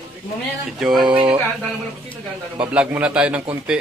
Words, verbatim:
Medyo bablog muna tayo ng konti.